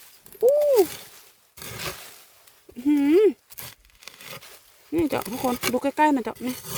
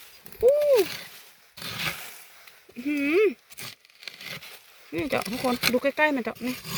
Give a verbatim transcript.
อู้หืมนี่เจ้าทุกคนดูใกล้ๆมันเจ้านี่